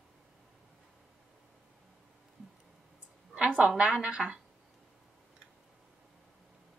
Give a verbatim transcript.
ทั้งสองด้านนะคะ